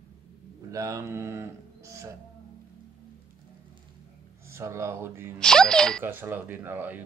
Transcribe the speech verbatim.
Ulang Salahuddin, replika Salahuddin Al-Ayyubi.